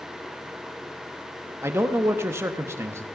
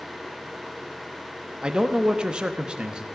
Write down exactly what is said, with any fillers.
I don't know what your circumstances